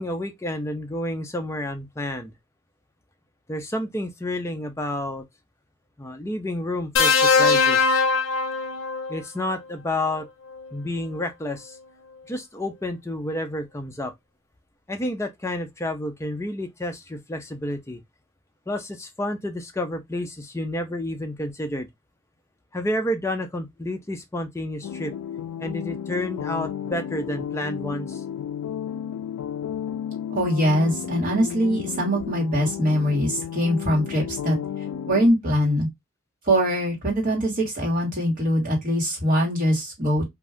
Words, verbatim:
a weekend and going somewhere unplanned. There's something thrilling about uh, leaving room for surprises. It's not about being reckless, just open to whatever comes up. I think that kind of travel can really test your flexibility. Plus, it's fun to discover places you never even considered. Have you ever done a completely spontaneous trip and did it turn out better than planned ones? Oh, yes, and honestly, some of my best memories came from trips that weren't planned. For twenty twenty-six, I want to include at least one just go